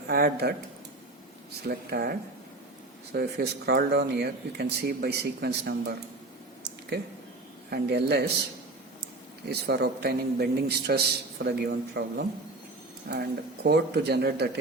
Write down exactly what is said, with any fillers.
add that, select add. So if you scroll down here, you can see by sequence number, okay, and L S is for obtaining bending stress for the given problem, and code to generate that